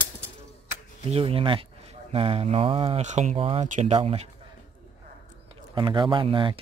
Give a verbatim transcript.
Ví dụ như này là nó không có chuyển động này. Còn các bạn